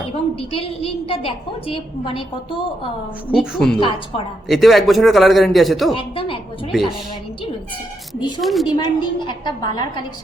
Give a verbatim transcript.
এবং ডিটেইলিংটা দেখো যে মানে কত খুব সুন্দর কাজ করা। এতেও এক বছরের কালার গ্যারান্টি আছে তো? একদম এক বছরের কালার গ্যারান্টি রয়েছে। ভীষণ ডিমান্ডিং একটা বালার কালেকশন।